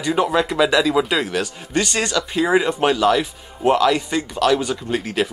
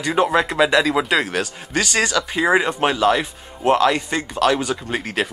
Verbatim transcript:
do not recommend anyone doing this. This is a period of my life where I think I was a completely different